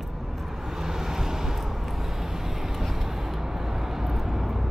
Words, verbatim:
(no speech)